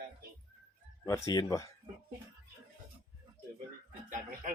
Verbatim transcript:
วัดศีลป่ะ